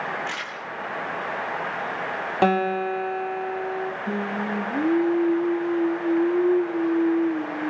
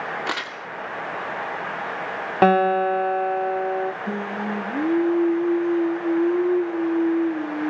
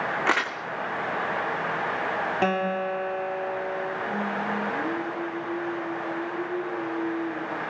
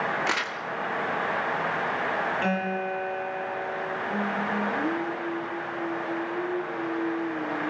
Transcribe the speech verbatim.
(no speech)